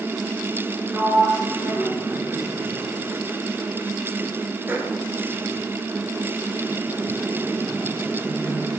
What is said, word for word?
(no speech)